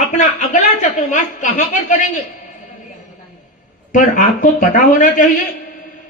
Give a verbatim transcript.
अपना अगला चतुर्मास कहां पर करेंगे, पर आपको पता होना चाहिए